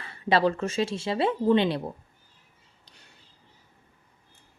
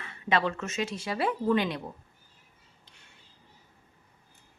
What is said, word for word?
Double crochet হিসাবে বুনে নেব।